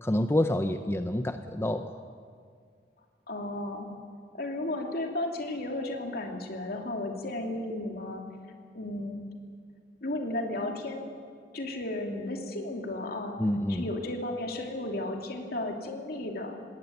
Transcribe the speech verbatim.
可能多少也也能感觉到吧。哦，那如果对方其实也有这种感觉的话，我建议你们，嗯，如果你们的聊天就是你们的性格啊，嗯嗯。是有这方面深入聊天的经历的